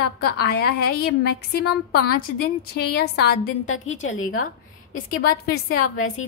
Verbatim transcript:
आपका आया है ये मैक्सिमम पाँच दिन छः या सात दिन तक ही चलेगा। इसके बाद फिर से आप वैसे ही